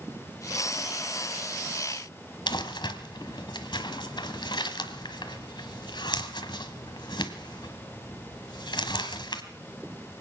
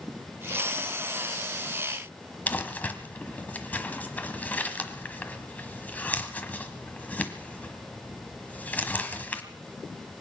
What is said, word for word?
(no speech)